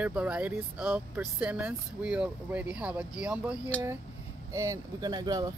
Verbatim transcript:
Varieties of persimmons. We already have a jumbo here, and we're gonna grab a